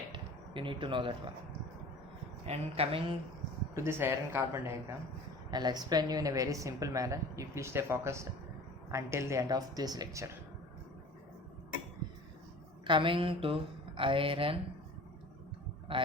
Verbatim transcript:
You need to know that one. And coming to this iron carbon diagram, I'll explain you in a very simple manner. You please stay focused until the end of this lecture. Coming to iron